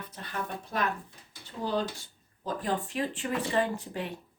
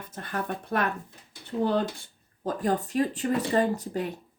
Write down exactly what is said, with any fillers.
have to have a plan towards what your future is going to be.